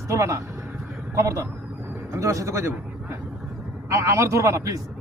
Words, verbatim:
ধরবা না, খবরদার। আমি তোমার সাথে কই দেবো, আমার ধরবা না প্লিজ।